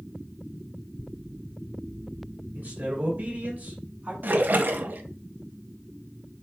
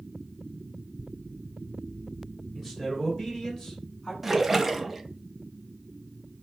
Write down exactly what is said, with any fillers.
Instead of obedience, I